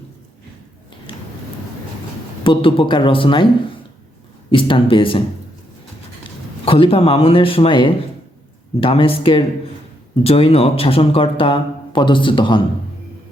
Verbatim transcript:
পদ্যোপকার রচনায় স্থান পেয়েছে। খলিফা মামুনের সময়ে দামেস্কের জৈন শাসনকর্তা পদচ্যুত হন।